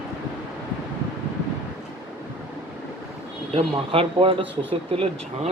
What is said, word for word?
এটা মাখার পর একটা সরষের তেলের ঝাঁঝ